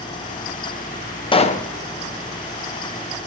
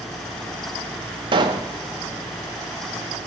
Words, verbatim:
(no speech)